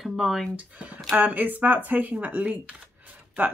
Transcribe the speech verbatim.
combined. Um, it's about taking that leap, that